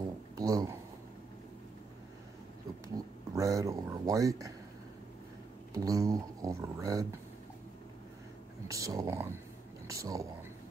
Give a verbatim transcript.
Blue. So red over white, blue over red, and so on and so on.